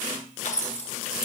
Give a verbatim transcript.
(no speech)